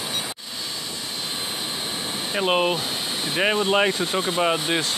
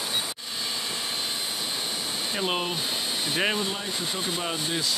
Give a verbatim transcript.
Hello, today I would like to talk about this